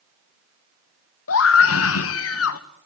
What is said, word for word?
(no speech)